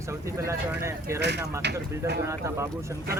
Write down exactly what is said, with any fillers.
સૌથી પહેલાં તો એણે કેરળના માસ્ટર બિલ્ડર ગણાતા બાબુ શંકર